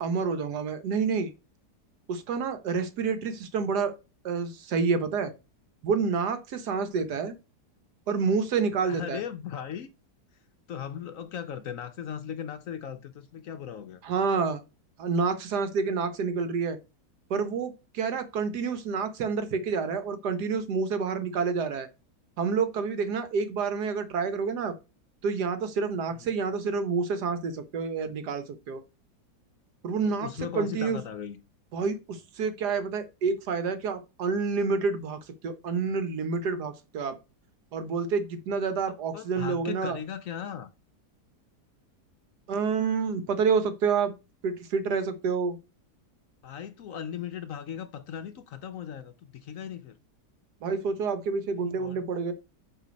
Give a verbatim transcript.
अमर हो जाऊँगा मैं। नहीं, नहीं, उसका ना रेस्पिरेटरी सिस्टम बड़ा अ, सही है पता है? वो नाक से साँस लेता है और मुँह से निकाल देता है। अरे भाई, तो हम लोग क्या करते हैं, नाक से सांस लेके नाक से निकालते हैं, तो इसमें क्या बुरा हो गया? हाँ, नाक से सांस लेके नाक से निकल रही है, पर वो क्या रहा है कंटिन्यूस नाक से अंदर फेंके जा रहा है और कंटिन्यूस मुंह से बाहर निकाले जा रहा है। हम लोग कभी भी देखना एक बार में अगर ट्राई करोगे ना आप, तो यहाँ तो सिर्फ नाक से, यहाँ तो सिर्फ मुंह से सांस ले सकते हो या निकाल सकते हो, पर वो तो नाक से उसमें कौन सी कंटिन्यूस। ताकत आ गई? भाई उससे क्या है पता है, एक फायदा है कि आप अनलिमिटेड भाग सकते हो, अनलिमिटेड भाग सकते हो आप। और बोलते हैं जितना ज्यादा आप पर ऑक्सीजन भाग लोगे के ना, करेगा क्या? अम, पता नहीं, हो सकते हो आप फिट फिट रह सकते हो। भाई तू अनलिमिटेड भागेगा, पतला नहीं, तू खत्म हो जाएगा, तू दिखेगा ही नहीं फिर। भाई सोचो आपके पीछे गुंडे और गुंडे पड़ गए,